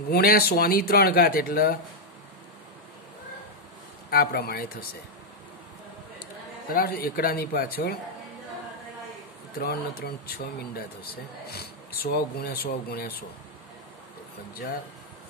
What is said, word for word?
गुण्या सौ नी त्रण घात एटले आ प्रमाणे थशे बराबर। एकड़ानी पाछळ त्रण ने त्रण छ मींडा थशे। सौ गुण्या सौ गुण्या सौ हजार